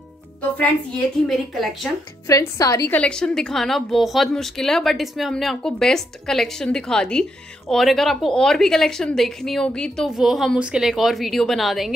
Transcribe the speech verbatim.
तो फ्रेंड्स ये थी मेरी कलेक्शन। फ्रेंड्स सारी कलेक्शन दिखाना बहुत मुश्किल है, बट इसमें हमने आपको बेस्ट कलेक्शन दिखा दी। और अगर आपको और भी कलेक्शन देखनी होगी तो वो हम उसके लिए एक और वीडियो बना देंगे।